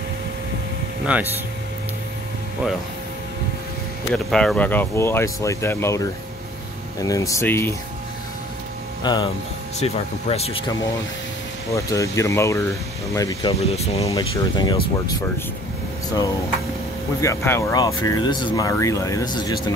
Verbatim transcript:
Nice. Well, we got the power back off. We'll isolate that motor and then see um, see if our compressors come on. We'll have to get a motor or maybe cover this one. We'll make sure everything else works first. So we've got power off here. This is my relay. This is just an